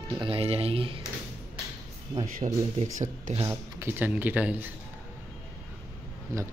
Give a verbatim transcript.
लगाए जाएंगे। माशाल्लाह देख सकते हैं आप किचन की टाइल्स लग